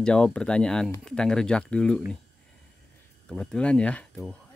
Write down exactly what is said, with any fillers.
Jawab pertanyaan, kita ngerujak dulu nih. Kebetulan ya, tuh